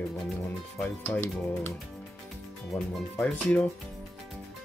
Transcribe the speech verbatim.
one one five five or one one five zero.